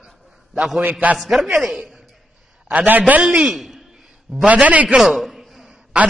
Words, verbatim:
دا خو یې کاس کر کې دی ادا ډلی بدن کړو